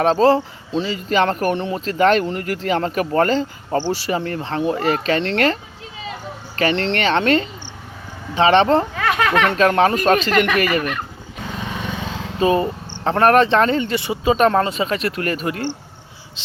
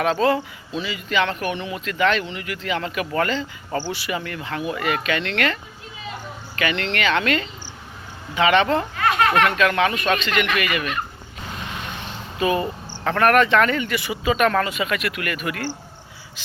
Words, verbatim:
হারাবো। উনি যদি আমাকে অনুমতি দেয়, উনি যদি আমাকে বলে, অবশ্যই আমি ভাঙো ক্যানিংয়ে ক্যানিংয়ে আমি দাঁড়াবো, ওখানকার মানুষ অক্সিজেন পেয়ে যাবে। তো আপনারা জানেন যে সত্যটা মানুষের কাছে তুলে ধরি।